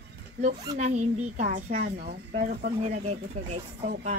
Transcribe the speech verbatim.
looks na hindi kasha, no? Pero pag nilagay ko siya guys, so